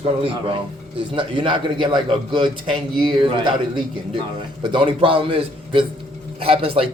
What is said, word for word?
It's gonna leak, All bro. Right. It's not. You're not gonna get like a good ten years right. without it leaking. All right. But the only problem is, because it happens like